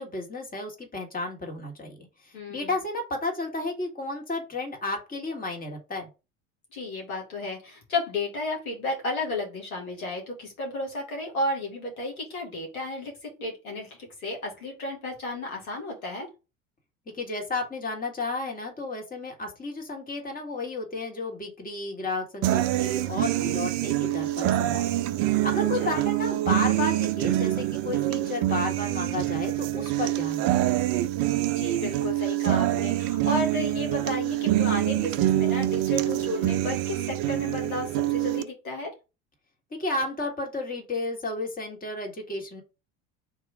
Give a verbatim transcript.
जो बिज़नेस है उसकी पहचान पर होना चाहिए। डेटा हुँ। से ना पता चलता है कि कौन-सा ट्रेंड आपके लिए मायने रखता है। जी, ये बात तो है। जब डेटा या फीडबैक अलग-अलग दिशा में जाए तो किस पर भरोसा करें? और ये भी बताइए कि क्या डेटा एनालिटिक्स से डे एनालिटिक्स से असली ट्रेंड पहचानना आसान होता है? देखिए, जैसा आपने जानना चाहा है ना, तो ऐसे में असली जो संकेत है ना, वो वही होते हैं जो बिक्री, ग्राहक संतुष्टि और लौटने की दर पर आते हैं। अगर कोई पैटर्न ना बार-बार दिखे, जैसे कि कोई फीचर बार-बार माँगा जाए, तो उस पर ध्यान दें। जी, बिल्कुल सही कहा आपने। और ये बताइए कि पुराने बिज़नेस में ना डिजिटल टूल जोड़ने पर किस सेक्टर में बदलाव सबसे जल्दी दिखता है? देखिए, आमतौर पर तो रिटेल, सर्विस सेंटर, एजुकेशन